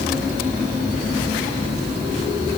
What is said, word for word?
(no speech)